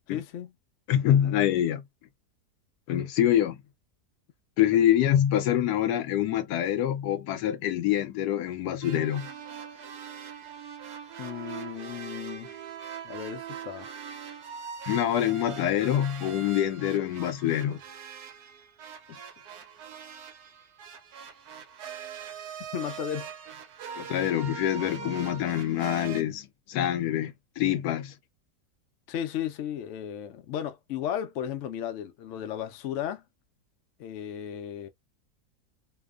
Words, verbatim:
Sí, sí. Ahí ya. Bueno, sigo yo. ¿Preferirías pasar una hora en un matadero o pasar el día entero en un basurero? Mm, a ver, esto está. ¿Una hora en un matadero o un día entero en un basurero? Matadero. Matadero, ¿prefieres ver cómo matan animales, sangre, tripas? Sí, sí, sí. Eh, bueno, igual, por ejemplo, mira, de- lo de la basura. eh,